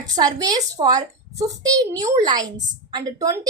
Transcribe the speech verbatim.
surveys for fifty new lines and twenty